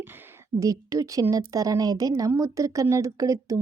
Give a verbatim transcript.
ದಿಟ್ಟು ಚಿನ್ನದ ಥರನೇ ಇದೆ. ನಮ್ಮ ಉತ್ತರ ಕನ್ನಡದ ಕಡೆ ತುಂಬ